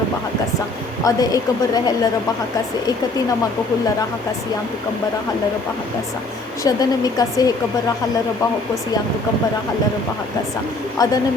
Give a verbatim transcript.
bahakasa ade ekabarahellera bahakase ekatina magohullera hakasiyantu kambarahallera bahakasa shadana mikase ekabarahallera bahokosiyantu kambarahallera bahakasa adana